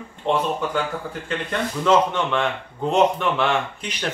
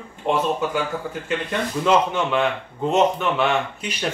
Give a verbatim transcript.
oziq ovqatlarni tarqatayotgan ekan. Gunohnoma, guvohnoma, hech narsa